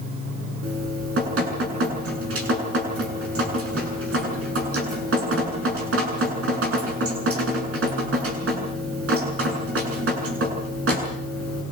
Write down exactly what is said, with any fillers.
(no speech)